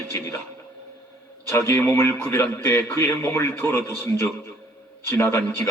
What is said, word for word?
지니라. 자기의 몸을 구별한 때 그의 몸을 덜어뒀은즉 지나간 기간